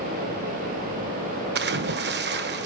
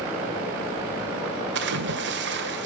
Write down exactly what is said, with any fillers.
(no speech)